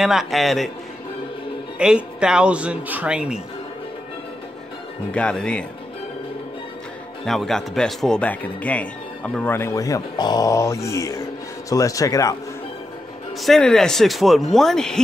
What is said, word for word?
And I added eight thousand training. We got it in. Now we got the best fullback in the game. I've been running with him all year. So let's check it out. Standing at six foot one, he